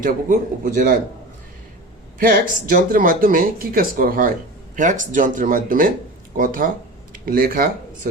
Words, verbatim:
মিঠাপুকুর উপজেলায়। ফ্যাক্স যন্ত্রের মাধ্যমে কি কাজ করা হয়? ফ্যাক্স যন্ত্রের মাধ্যমে কথা লেখা